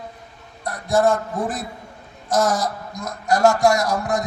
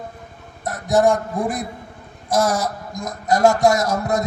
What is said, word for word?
যারা গরিব এলাকায় আমরা